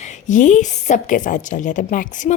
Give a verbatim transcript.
ये सबके साथ चल जाता है, मैक्सिमम